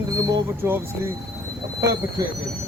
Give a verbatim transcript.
them over to obviously a perpetrator.